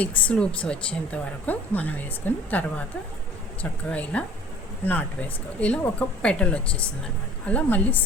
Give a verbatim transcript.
Six loops వచ్చేంత వరకు మనం వేసుకుని తర్వాత చక్కగా ఇలా నాట్ వేసుకోవాలి. ఇలా ఒక పెటల్ వచ్చేస్తుంది అనమాట. అలా మళ్ళీ